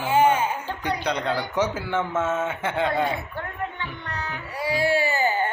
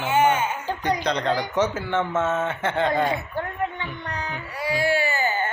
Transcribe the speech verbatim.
పిట్టలు కడుక్కో పిన్నమ్మ.